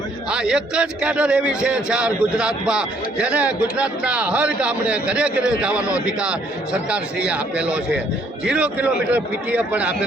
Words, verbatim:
આ એક જ કેડર એવી છે ચાર ગુજરાતમાં જેને ગુજરાતના હર ગામડે ઘરે ઘરે જવાનો અધિકાર સરકારશ્રીએ આપેલો છે. ઝીરો કિલોમીટર પીટીએ પણ આપેલો